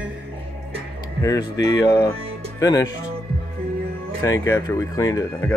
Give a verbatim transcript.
Here's the uh, finished tank after we cleaned it. I got